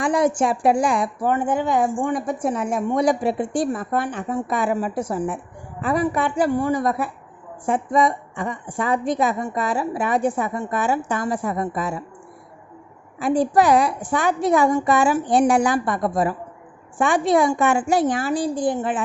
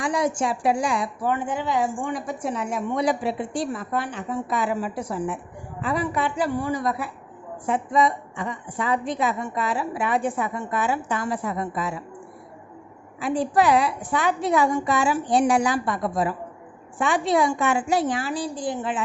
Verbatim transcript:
நாலாவது சாப்டரில் போன தடவை மூணை பற்றி சொன்னார்ல, மூல பிரகிருதி, மகான், அகங்காரம் மட்டும் சொன்னார். அகங்காரத்தில் மூணு வகை, சத்வ அக சாத்விக அகங்காரம், ராஜச அகங்காரம், தாமச அகங்காரம். அந்த இப்போ சாத்விக அகங்காரம் என்னெல்லாம் பார்க்க போகிறோம். சாத்விக அகங்காரத்தில் ஞானேந்திரியங்கள்